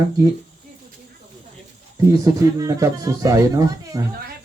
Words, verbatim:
ที่พี่สุทินนะครับสดใสเนาะ